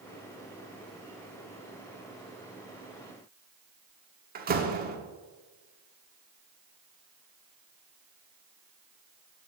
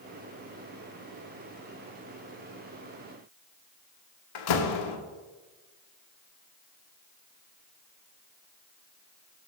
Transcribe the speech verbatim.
(no speech)